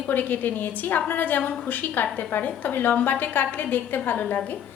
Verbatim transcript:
করে কেটে নিয়েছি। আপনারা যেমন খুশি কাটতে পারেন, তবে লম্বাটে কাটলে দেখতে ভালো লাগে।